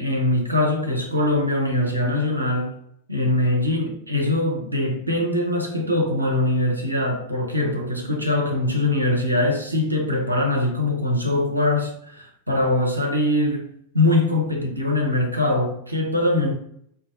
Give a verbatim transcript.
En mi caso, que es Colombia, Universidad Nacional, en Medellín, eso depende más que todo como de la universidad. ¿Por qué? Porque he escuchado que muchas universidades sí te preparan así como con softwares para vos salir muy competitivo en el mercado. ¿Qué pasa?